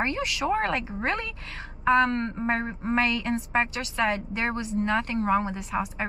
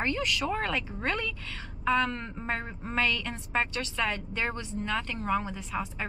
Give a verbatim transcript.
Are you sure? Like, really? Um, my, my inspector said there was nothing wrong with this house.